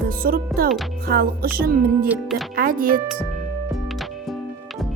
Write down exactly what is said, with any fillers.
сұрыптау халық үшін міндетті әдет.